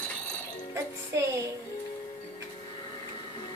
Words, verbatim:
Let's see.